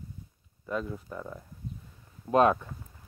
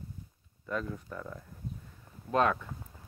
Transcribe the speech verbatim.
Также вторая. Бак